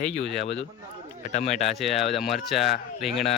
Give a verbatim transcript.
થઈ ગયું છે આ બધું. ટમેટા છે, આ બધા મરચા, રીંગણા